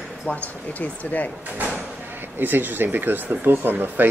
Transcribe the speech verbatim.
what it is today. It's interesting because the book on the face